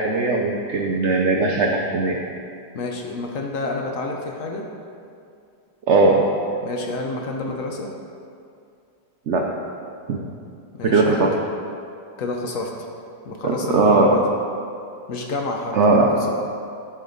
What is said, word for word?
علمية وممكن ما يبقاش عليه تحكمية. ماشي، المكان ده انا بتعلم فيه حاجة؟ اه. ماشي، هل المكان ده مدرسة؟ لا. انت كده ماشي هل خسرت. كده خسرت. خلاص انا بقرب اه. مش جامعة حتى، اه. بركز.